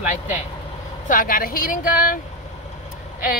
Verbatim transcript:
like that. So I got a heating gun, and